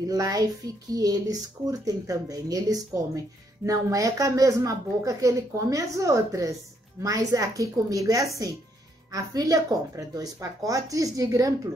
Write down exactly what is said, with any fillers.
life que eles curtem também, eles comem. Não é com a mesma boca que ele come as outras, mas aqui comigo é assim. A filha compra dois pacotes de Gran Plus.